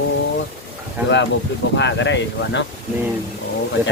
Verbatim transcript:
คือว่าบ่คือบ่พาก็ได้ว่าเนาะแม่นโอ้